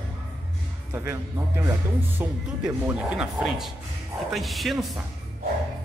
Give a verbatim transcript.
Tá vendo? Não tem olhar. Tem um som do demônio aqui na frente que tá enchendo o saco.